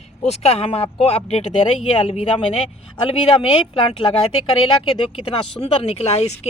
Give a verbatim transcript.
उसका हम आपको अपडेट दे रहे हैं। ये अलवीरा मैंने अलवीरा में प्लांट लगाए थे करेला के, देखो कितना सुंदर निकला है इसके